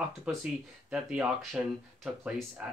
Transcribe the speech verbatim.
Octopussy that the auction took place at